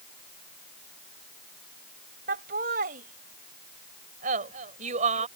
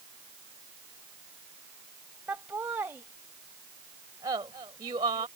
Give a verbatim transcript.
But boy. Oh, you are?